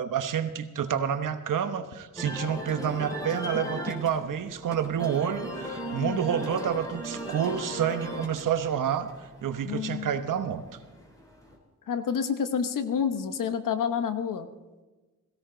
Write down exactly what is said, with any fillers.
achando que eu estava na minha cama, sentindo um peso na minha perna, levantei de uma vez, quando abri o olho, o mundo rodou, estava tudo escuro, sangue começou a jorrar, eu vi que eu tinha caído da moto. Cara, tudo isso em questão de segundos, você ainda estava lá na rua.